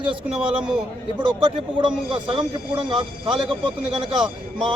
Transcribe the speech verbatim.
చేసుకునే వాళ్ళము ఇప్పుడు ఒక్క ట్రిప్ కూడా సగం ట్రిప్ కూడా కాలేకపోతుంది కనుక మా